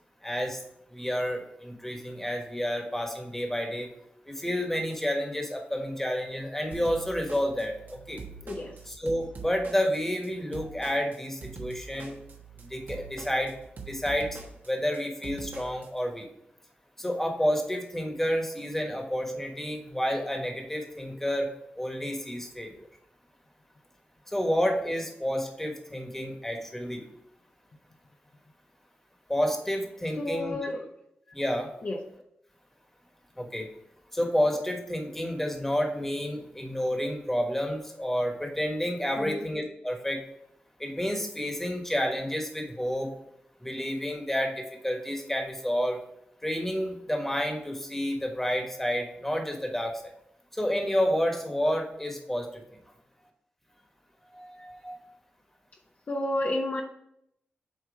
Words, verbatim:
as we are increasing, as we are passing day by day, we feel many challenges, upcoming challenges, and we also resolve that. Okay. Yes. So but the way we look at this situation de- decide decides whether we feel strong or weak. So a positive thinker sees an opportunity while a negative thinker only sees failure. So what is positive thinking actually? Positive thinking, So, yeah. yes. Okay. So positive thinking does not mean ignoring problems or pretending Mm-hmm. everything is perfect. It means facing challenges with hope, believing that difficulties can be solved, training the mind to see the bright side, not just the dark side. So, in your words, what is positive thinking? So, in my